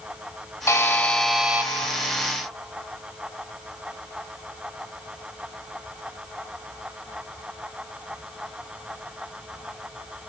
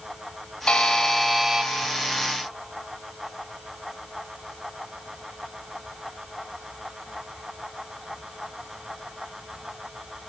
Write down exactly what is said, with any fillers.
(no speech)